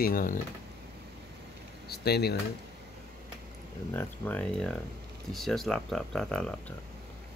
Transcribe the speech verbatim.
on it, standing on it, and that's my uh, D C S laptop, Tata laptop.